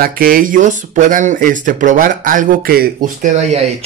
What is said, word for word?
que ellos puedan este, probar algo que usted haya hecho.